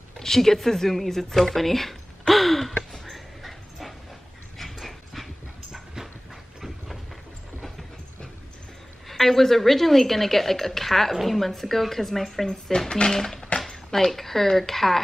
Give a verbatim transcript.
She gets the zoomies, it's so funny. I was originally gonna get like a cat a few months ago because my friend Sydney, like her cat